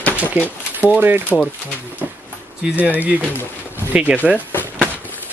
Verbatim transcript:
Okay four eight four. हाँ जी, चीज़ें आएगी एक नंबर। ठीक है सर।